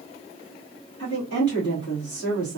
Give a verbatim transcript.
Having entered into the service